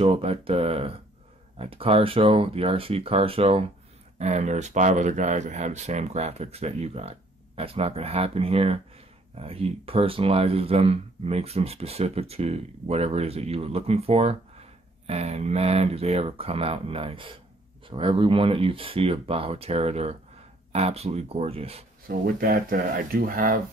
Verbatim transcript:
show up at the at the car show, the R C car show, and there's five other guys that have the same graphics that you got. That's not going to happen here. Uh, he personalizes them, makes them specific to whatever it is that you were looking for, and man, do they ever come out nice. So every one that you see of Bajo Terra, they're absolutely gorgeous. So with that, uh, I do have